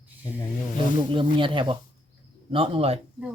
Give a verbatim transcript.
เห็นอย่างอยู่ ลืมลูกลืมเมียแทบบ่เนาะน้องลอย